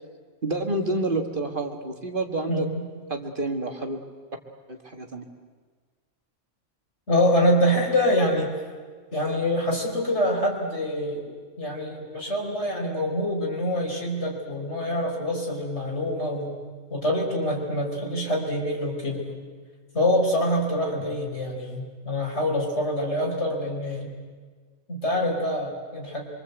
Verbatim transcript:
ده من ضمن الاقتراحات، وفي برضه عندك حد تاني لو حابب في حاجة تانية. اه انا الدحيح ده يعني يعني حسيته كده حد يعني ما شاء الله، يعني موهوب ان هو يشدك وان هو يعرف يوصل المعلومة و- وطريقته ما, ما تخليش حد يميل له كده. فهو بصراحة اقتراح جيد، يعني انا هحاول اتفرج عليه اكتر، لان انت عارف بقى الحاجات